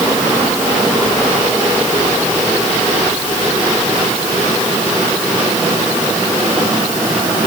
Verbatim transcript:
(no speech)